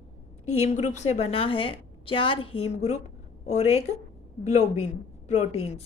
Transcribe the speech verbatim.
Haem group से बना है, चार हीम ग्रुप और एक ग्लोबिन प्रोटीन्स।